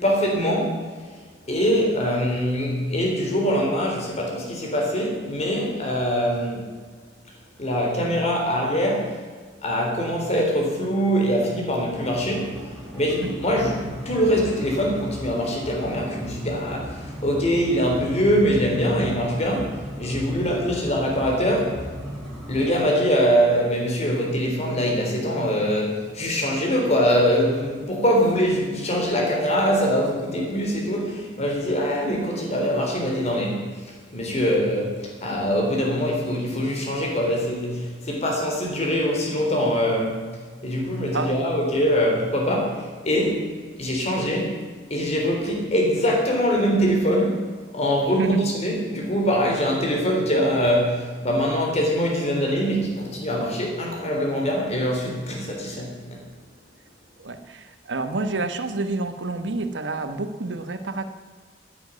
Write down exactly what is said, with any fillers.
parfaitement. Et, euh, et du jour au lendemain, je ne sais pas trop ce qui s'est passé, mais euh, la caméra arrière a commencé à être floue et a fini par ne plus marcher. Mais moi, je, tout le reste du téléphone continue à marcher également. Je me suis dit, ah, ok, il est un peu vieux, mais je l'aime bien, il marche bien. J'ai voulu l'amener chez un réparateur. Le gars m'a dit, euh, mais monsieur, votre téléphone, là, il a sept ans, euh, juste changez-le, quoi. Euh, pourquoi vous voulez changer la caméra, ça va vous coûter plus et tout. Moi, je disais, ah, mais continue à marcher. Il m'a dit, non, mais monsieur, euh, à, au bout d'un moment, il faut, il faut juste changer, quoi. Là, c'est pas censé durer aussi longtemps. Euh. Et du coup, je me suis dit, ah, ok, euh, pourquoi pas. Et j'ai changé et j'ai repris exactement le même téléphone en reconditionné. Du coup, pareil, j'ai un téléphone qui a euh, bah, maintenant quasiment une dizaine d'années, mais qui continue à marcher incroyablement bien. Et j'en suis très satisfait. Ouais. Alors, moi, j'ai la chance de vivre en Colombie et tu as là beaucoup de réparateurs